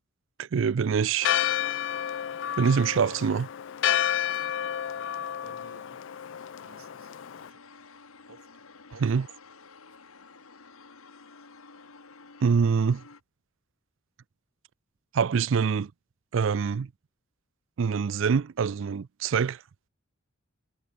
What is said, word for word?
Okay, bin ich bin ich im Schlafzimmer. Mhm. Hm, habe ich 'nen ähm, 'nen Sinn, also so 'nen Zweck?